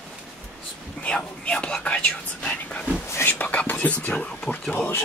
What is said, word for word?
Не, не облокачиваться, да, никак. Я еще пока буду. Сделаю упор, делаю.